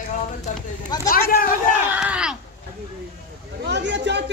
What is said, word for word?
आजा आजा